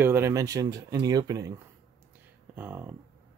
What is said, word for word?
that I mentioned in the opening. Um,